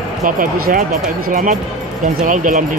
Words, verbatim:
Bapak Ibu sehat, Bapak Ibu selamat, dan selalu dalam